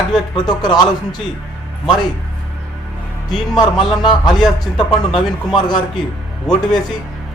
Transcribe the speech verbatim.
ప్రతి ఒక్కరు ఆలోచించి మరి తీన్మార్ మల్లన్న అలియాస్ చింతపండు నవీన్ కుమార్ గారికి ఓటు వేసి